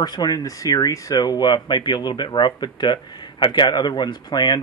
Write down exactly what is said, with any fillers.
First one in the series, so uh, might be a little bit rough, but uh, I've got other ones planned.